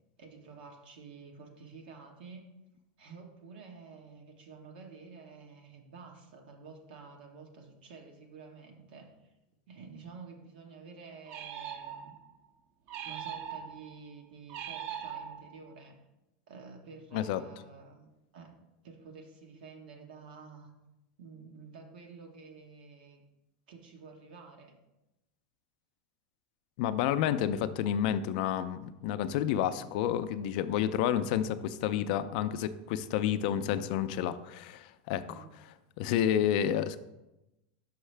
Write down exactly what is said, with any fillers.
e ritrovarci fortificati, eh, oppure che ci fanno cadere e basta. Talvolta, talvolta succede sicuramente. Eh, diciamo che bisogna avere una sorta di, di forza interiore eh, per, Esatto. eh, eh, per potersi difendere da, da quello che, che ci può arrivare. Ma banalmente mi è fatto venire in mente una, una canzone di Vasco che dice voglio trovare un senso a questa vita, anche se questa vita un senso non ce l'ha. Ecco, se,